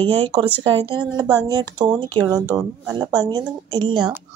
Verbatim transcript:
Dry ആയി കുറച്ച് കഴിഞ്ഞാൽ നല്ല ഭംഗിയായിട്ട് തോന്നിക്കുള്ളൂ എന്ന് തോന്നുന്നു. നല്ല ഭംഗിയൊന്നും ഇല്ല.